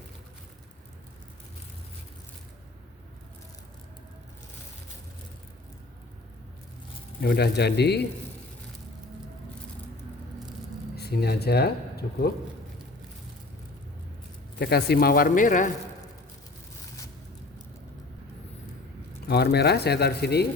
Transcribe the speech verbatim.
Ini udah jadi. Di sini aja cukup. Kita kasih mawar merah. Mawar merah saya taruh sini.